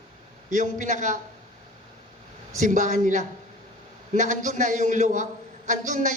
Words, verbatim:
yung pinaka simbahan nila. Na andun na yung luha, andun na